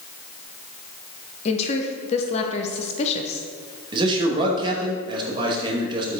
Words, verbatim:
In truth, this laughter is suspicious. Is this your rug, Captain? Asked a bystander just as